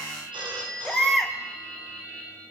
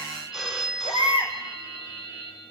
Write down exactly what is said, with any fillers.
(no speech)